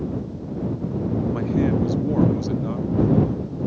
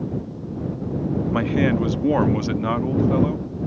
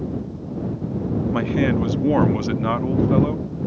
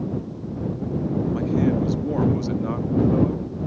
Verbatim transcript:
My hand was warm, was it not, old fellow?